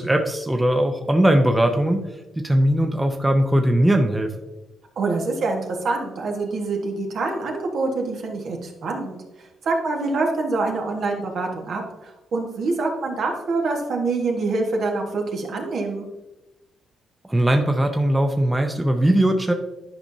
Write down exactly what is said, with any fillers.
Apps oder auch Online-Beratungen, die Termine und Aufgaben koordinieren helfen. Oh, das ist ja interessant. Also diese digitalen Angebote, die finde ich echt spannend. Sag mal, wie läuft denn so eine Online-Beratung ab? Und wie sorgt man dafür, dass Familien die Hilfe dann auch wirklich annehmen? Online-Beratungen laufen meist über Videochat